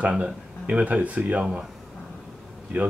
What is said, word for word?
感染，因为他也吃药嘛，以后